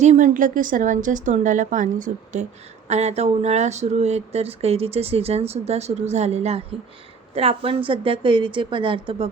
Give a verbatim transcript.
कैरी म्हटलं की सर्वांच्याच तोंडाला पाणी सुटते आणि आता उन्हाळा सुरू आहे तर कैरीचं सीझनसुद्धा सुरू झालेलं आहे. तर आपण सध्या कैरीचे पदार्थ बघ